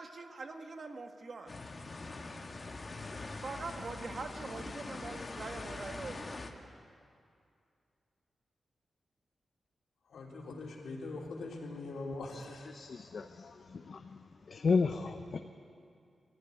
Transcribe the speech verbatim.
الان میگه من مافیا ام. فقط هادی هر چه هادی که من باید هادی خودش بیده به خودش میگه من مافیا. خیلی خوب.